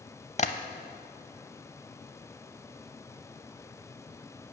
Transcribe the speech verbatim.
(no speech)